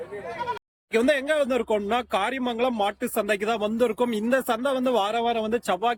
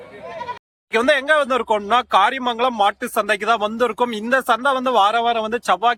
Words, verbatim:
வந்து எங்க வந்திருக்கோம்னா காரியமங்கலம் மாட்டு சந்தைக்கு தான் வந்திருக்கோம். இந்த சந்தை வந்து வார வாரம் வந்து செவ்வாய்